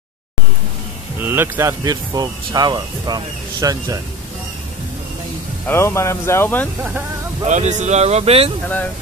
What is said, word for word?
Look at that beautiful tower from Shenzhen. Hello, my name is Alvin. Hello, this is Robin. Hello.